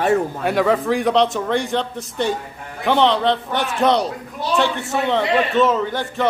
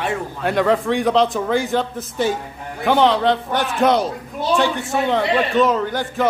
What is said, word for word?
And the referee's about to raise up the stake. Come on, ref. Let's go. Take it so long. With glory. Let's go.